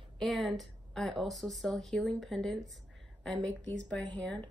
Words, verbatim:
And I also sell healing pendants. I make these by hand